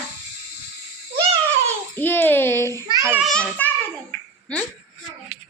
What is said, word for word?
ये